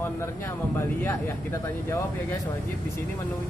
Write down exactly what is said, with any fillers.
ownernya sama Mbak Lia ya, kita tanya jawab ya guys, wajib di sini menunya.